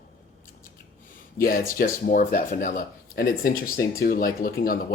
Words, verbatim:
Yeah, it's just more of that vanilla. And it's interesting too, like looking on the